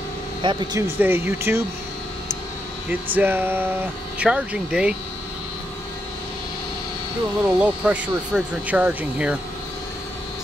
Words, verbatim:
Happy Tuesday, YouTube. It's uh, charging day. Doing a little low pressure refrigerant charging here.